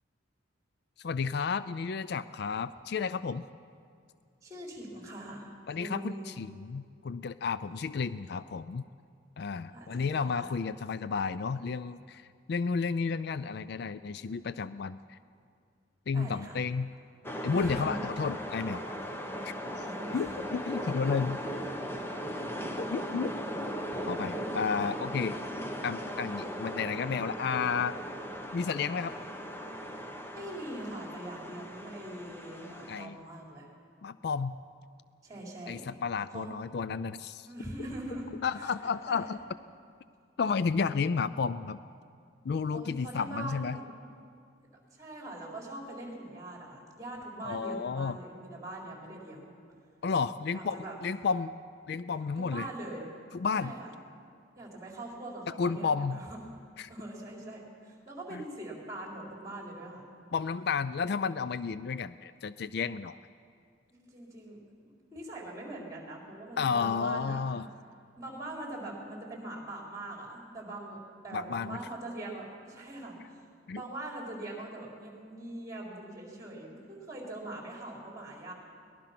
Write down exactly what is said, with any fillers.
สวัสดีครับยินดีที่ได้รู้จักครับชื่ออะไรครับผมชื่อถิงค่ะสวัสดีคคุณรับคุณฉิงคุณกฤอ่าผมชื่อกลินครับผมอ่าวันนี้เรามาคุยกันสบายๆเนาะเรื่องเรื่องนู่นเรื่องนี้เรื่องนั้นอะไรก็ได้ในชีวิตประจำวันติ้งได้ค่ะต่องเต็งไอ้มุ่นเดี๋ยวเข้ามาโทษไอ้แมวขอโทษเลยขอไปอ่าโอเคอ่ะอ่ะอย่างงี้มันไหนๆก็แมวละอ่ามีสัตว์เลี้ยงไหมครับไม่มีค่ะแต่อยากเลี้ยงไอ้หมาไก่ปอมมากเลยหมาปอมใช่ใช่ไอ้สัตว์ประหลาดตัวน้อยตัวนั้นน่ะ ทำไมถึงอยากเลี้ยงหมาปอมครับรู้รู้กิตติศัพท์เพราะที่บ้านมันใช่ไหมใช่ค่ะแล้วก็ชอบไปเล่นถึงญาติอะค่ะญาติทุกอ๋บ้านเลี้ยงทุกบ้านอเลยมีแต่บ้านเนี่ยไม่ได้เลี้ยงอ๋อเหรอเลี้ยงปอมอยากจะแบบเลี้ยงปอมเลี้ยงปอมทั้งหทุกมดเลยบ้านเลยทุกบ้านใช่ค่ะอยากจะไปเข้าพวกกับตระเขาอะกูลปอมอย่างนั้นอะเออใช่ใช่แล้วก็เป็นสีน้ำตาลหมดทุกบ้านเลยด้วยค่ะ ปอมน้ำตาลแล้วถ้ามันเอามายืนด้วยกันเนี่ยจะจะแย่งมันออกไหมจริงๆนิสัยมันไม่เหมือนกันนะเพราะว่าอ๋อบางบ้านอะบางบ้านมันจะแบบมันจะเป็นหมาป่ามากอะแต่บางแต่ปากบ้านไหมบางบ้านเขาจะเลี้ยงแบบใช่ค่ะบางบ้านมันจะเลี้ยงก็จะแบบเงียบๆดูเฉยๆเพิ่งเคยเจอหมาไม่เห่าก็หมายาก